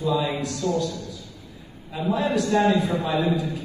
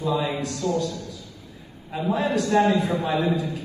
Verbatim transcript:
flying saucers. And my understanding from my limited